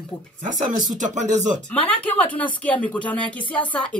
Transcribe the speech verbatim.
Sasa amesuta pande zote. Manake huwa tunasikia mikutano ya kisiasa